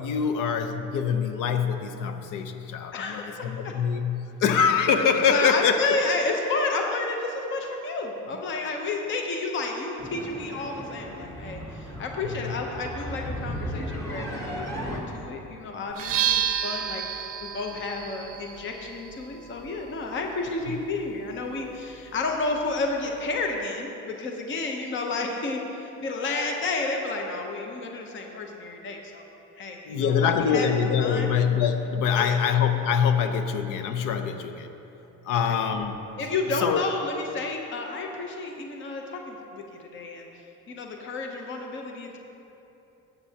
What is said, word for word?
You are giving me life with these conversations, child. I love it so much for me. But I feel like it's fun. I'm learning just as much from you. I'm like, I was thinking you like you teaching me all the same. Like, hey, I appreciate it. I, I do like a conversation where there's more to it. You know, obviously it's fun. Like we both have an injection into it. So yeah, no, I appreciate you being here. I know we. I don't know if we'll ever get paired again because again, you know, like the last day they were like, no, we we gonna do the same person every day. So. Hey, yeah, but I can do that together, but, but, but I, I hope I hope I get you again. I'm sure I'll get you again. Um, if you don't so, know, let me say, uh, I appreciate even uh, talking with you today and, you know, the courage and vulnerability